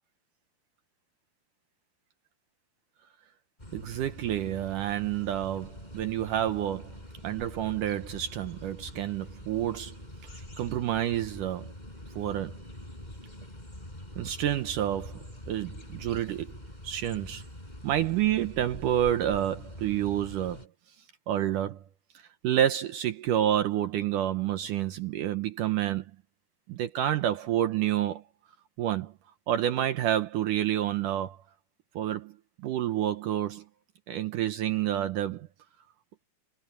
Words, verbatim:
Exactly, uh, and uh, when you have a underfunded system, it can force compromise. Uh, for uh, instance, of uh, jurisdictions might be tempered uh, to use uh, older, less secure voting uh, machines be- uh, become an they can't afford new one, or they might have to really on uh, for pool workers, increasing uh, the